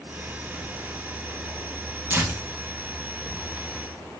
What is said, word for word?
(no speech)